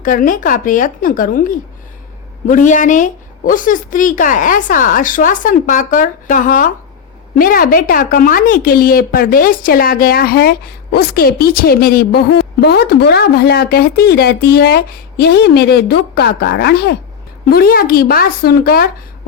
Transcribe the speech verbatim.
करने का प्रयत्न करूंगी। बुढ़िया ने उस स्त्री का ऐसा आश्वासन पाकर कहा, मेरा बेटा कमाने के लिए परदेश चला गया है, उसके पीछे मेरी बहू बहुत बुरा भला कहती रहती है, यही मेरे दुख का कारण है। बुढ़िया की बात सुनकर